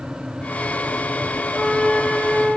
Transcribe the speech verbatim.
(no speech)